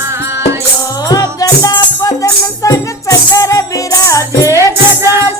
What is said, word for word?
गदा पदन संग चक्र विराजे गदा